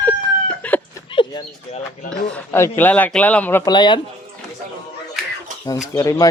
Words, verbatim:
Yan, kilala kilala. Ay, kilala kilala mo na pala yan. Ang scary man.